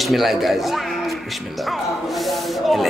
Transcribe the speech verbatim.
Wish me luck, guys. Wish me luck.